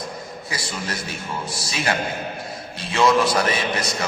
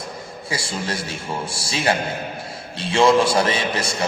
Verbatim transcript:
Jesús les dijo: síganme, y yo los haré pescadores